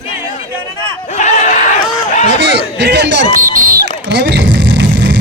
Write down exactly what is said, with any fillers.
Ravi defender Ravi